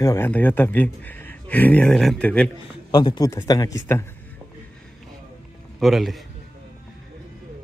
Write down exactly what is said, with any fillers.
Ando yo también. Venía delante de él. ¿Dónde puta están? Aquí están. Órale.